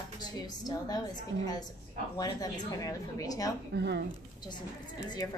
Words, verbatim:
two still though is because one of them is primarily for retail. Mm-hmm. Just it's easier for